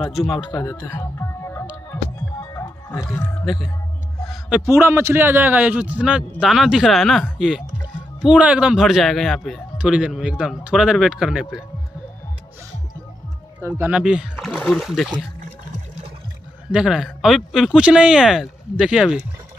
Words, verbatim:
Zoom out कर देते हैं, देखिए देखिए पूरा मछली आ जाएगा। ये जो जितना दाना दिख रहा है ना, ये पूरा एकदम भर जाएगा यहाँ पे थोड़ी देर में, एकदम थोड़ा देर वेट करने पे। तो गाना भी दूर देखिए, देख रहे हैं अभी, अभी कुछ नहीं है, देखिए अभी